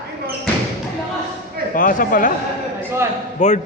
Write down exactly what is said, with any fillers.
Pasa pala. Board.